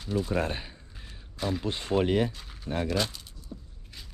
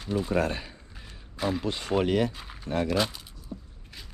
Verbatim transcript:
lucrare. Am pus folie neagră